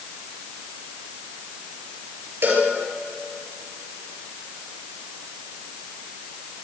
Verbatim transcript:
(no speech)